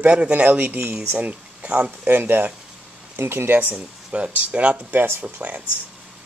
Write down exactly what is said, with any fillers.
better than L E Ds and comp and uh, incandescent, but they're not the best for plants.